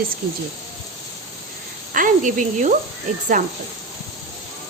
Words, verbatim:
कीजिए। I am giving you example.